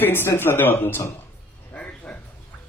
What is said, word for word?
Finns det inte fler död nu,